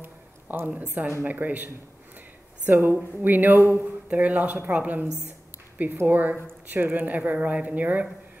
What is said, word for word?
on asylum migration. So we know there are a lot of problems before children ever arrive in Europe.